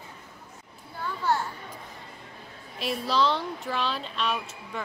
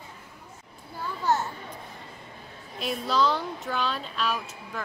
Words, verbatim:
A long, drawn-out verse.